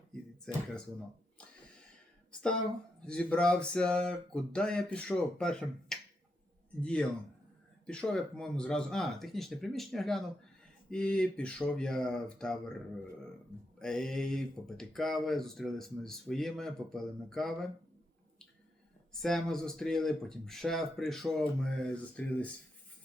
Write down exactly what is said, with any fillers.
І це якраз воно. Встав, зібрався, куди я пішов? Першим ділом. Пішов я, по-моєму, зразу, а, технічне приміщення глянув. І пішов я в Тавер Ей попити кави, зустрілися ми зі своїми, попили ми кави. Сема зустріли, потім шеф прийшов, ми зустрілись